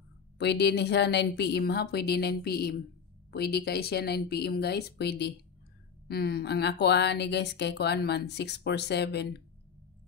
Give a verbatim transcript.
Pwede na siya nine p m ha. Pwede nine p m. Pwede kay siya nine p m guys. Pwede. Hmm, ang ako ani guys kay kuan man six four seven.